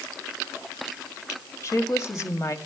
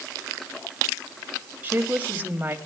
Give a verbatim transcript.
She goes using my